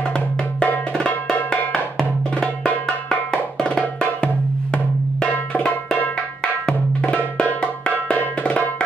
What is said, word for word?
(no speech)